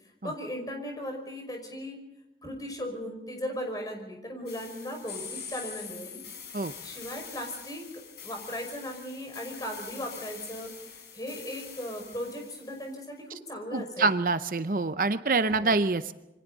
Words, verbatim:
हं. मग इंटरनेटवरती त्याची कृती शोधून ती जर बनवायला दिली, तर मुलांना बौद्धिक चालना मिळेल. हो. शिवाय प्लास्टिक वापरायचं नाही आणि कागदी वापरायचं हे एक अ, प्रोजेक्ट सुद्धा त्यांच्यासाठी खूप चांगलं खूप असेल. चांगला असेल. हो आणि प्रेरणादायी असेल.